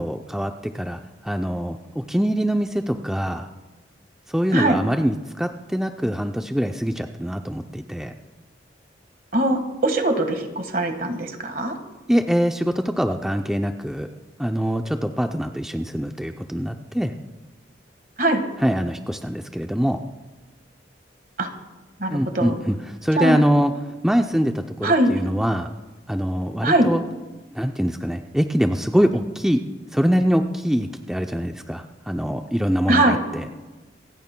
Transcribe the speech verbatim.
変わってからあのお気に入りの店とかそういうのがあまり見つかってなく半年ぐらい過ぎちゃったなと思っていて。あ、お仕事で引っ越されたんですか？いえ、えー仕事とかは関係なくあのちょっとパートナーと一緒に住むということになって、はい。はい、あの引っ越したんですけれども。あ、なるほうんうんうど。ん、それであじゃあ、の前住んでたところっはい、ていうのはあの割はい。となんていうんですかね、駅でもすごい大きいそれなりに大きい駅ってあるじゃないですか、あのいろんなものがあっはて。